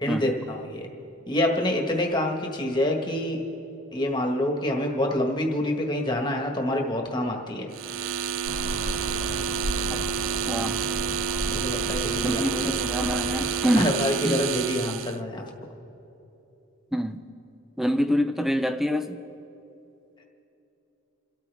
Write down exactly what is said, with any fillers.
Hint हुँ। देता हूँ ये। ये अपने इतने काम की चीज़ है कि ये मान लो कि हमें बहुत लंबी दूरी पे कहीं जाना है ना तो हमारे बहुत काम आती है। अच्छा, मुझे लगता है ये भी लंबी दूरी पे जाना है। सफ़र की तरह दे दिया आंसर मैंने आपको। हुँ, लंबी दूरी पे तो रेल जाती है वैसे।